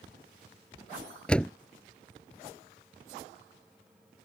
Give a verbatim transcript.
(no speech)